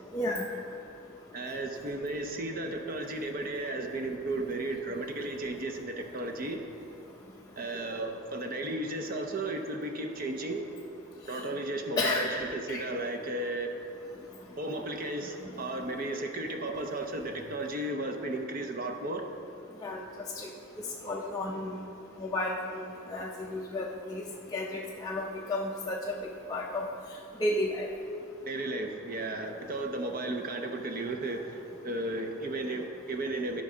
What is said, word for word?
Yeah. As we may see, the technology day by day has been improved very dramatically. Changes in the technology uh, for the daily uses also, it will be keep changing. Not only just mobiles, you can see the like uh, home applications or maybe security purpose also. The technology was been increased a lot more. Yeah, interesting. This calling on mobile phone as usual. These gadgets have become such a big part of daily life. Daily life, yeah. Without the mobile, we can't able to live. Uh, even if, even in a